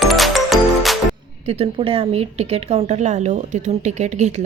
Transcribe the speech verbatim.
तिथून पुढे आम्ही तिकीट काउंटरला आलो. तिथून तिकीट घेतलं.